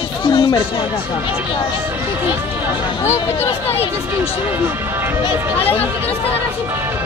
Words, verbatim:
Który numer to Agata? O, Piotrowska idzie z tym ślubem. Ale Piotrowska na razie...